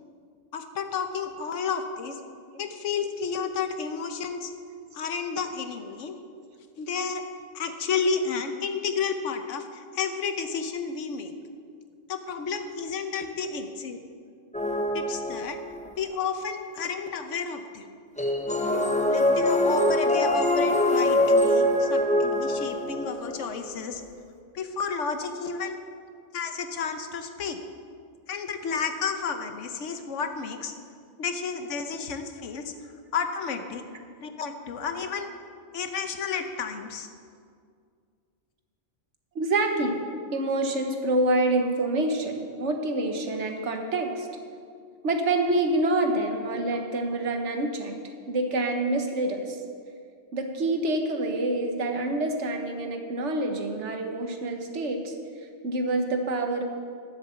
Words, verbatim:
After talking all of this, it feels clear that emotions aren't the enemy, they're actually an integral part of every decision we make. The problem isn't that they exist, it's that we often aren't aware of them. Like they are operate, they operate quietly, subtly, shaping our choices before logic even has a chance to speak. And that lack of awareness is what makes deci- decisions feels automatic, reactive, or even irrational at times. Exactly. Emotions provide information, motivation, and context. But when we ignore them or let them run unchecked, they can mislead us. The key takeaway is that understanding and acknowledging our emotional states give us the power